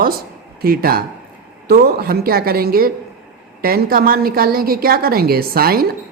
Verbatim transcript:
Cos theta. तो हम क्या करेंगे, टेन का मान निकालने के क्या करेंगे, साइन